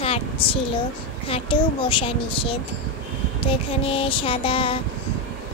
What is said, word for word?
খাট ছিল, খাটেও বসা নিষেধ। তো এখানে সাদা